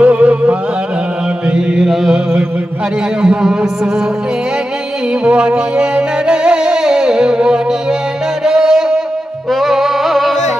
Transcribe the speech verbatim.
અરે હું સોનેની વોનિયન રે વોનિયન રે ઓ